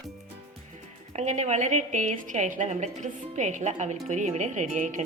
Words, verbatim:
അങ്ങനെ വളരെ ടേസ്റ്റി ആയിട്ടുള്ള നമ്മുടെ ക്രിസ്പി ആയിട്ടുള്ള അവിൽപ്പൊരി ഇവിടെ റെഡി ആയിട്ടുണ്ട്.